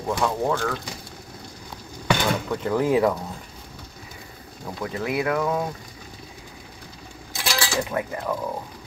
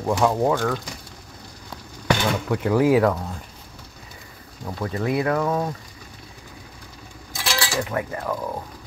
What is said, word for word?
with hot water. You're going to put your lid on. You're going to put your lid on. Just like that. Oh.